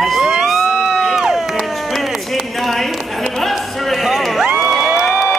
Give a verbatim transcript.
It's twenty-ninth anniversary!